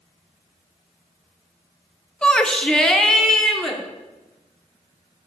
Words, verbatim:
For shame!